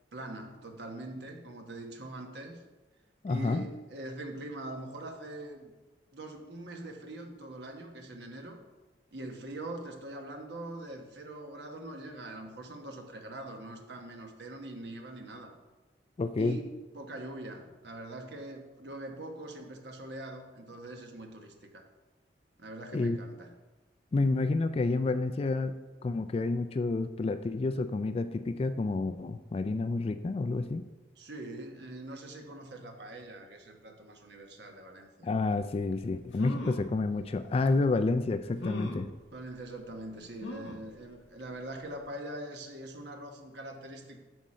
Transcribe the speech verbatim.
plana totalmente, como te he dicho antes, Ajá. y es de un clima, a lo mejor hace dos, un mes de frío en todo el año, que es en enero, y el frío, te estoy hablando de cero grados no llega, a lo mejor son dos o tres grados, no está en menos cero, ni nieva, ni nada. Ok. Y poca lluvia, la verdad es que llueve poco, siempre está soleado, entonces es muy turística. La verdad es que me Y encanta. me imagino que ahí en Valencia como que hay muchos platillos o comida típica como harina muy rica o algo así. Sí, eh, no sé si conoces la paella, que es el plato más universal de Valencia. Ah, sí, sí. En México se come mucho. Ah, es de Valencia, exactamente. Valencia, exactamente, sí. Eh, eh, la verdad es que la paella es, es un arroz característico,